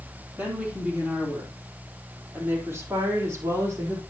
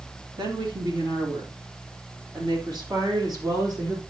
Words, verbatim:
Then we can begin our work. And they perspired as well as they had